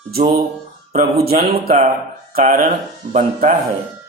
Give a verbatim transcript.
जो प्रभु जन्म का कारण बनता है।